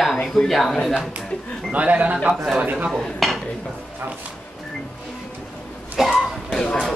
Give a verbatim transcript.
อย่างทุกอย่างเลยนะน้อยได้แล้วนะครับสวัสดีครับผม